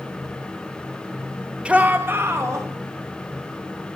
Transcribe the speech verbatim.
Come on!